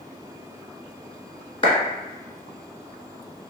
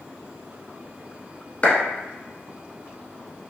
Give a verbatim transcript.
(no speech)